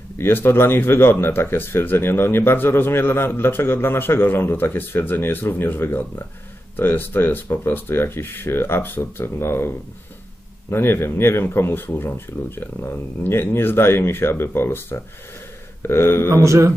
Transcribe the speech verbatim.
Jest to dla nich wygodne, takie stwierdzenie. No nie bardzo rozumiem, dlaczego dla naszego rządu takie stwierdzenie jest również wygodne. To jest, to jest po prostu jakiś absurd. No, no nie wiem, nie wiem komu służą ci ludzie. No, nie, nie zdaje mi się, aby Polsce. A może